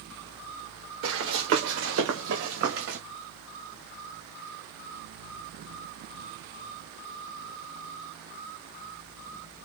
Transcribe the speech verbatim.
(no speech)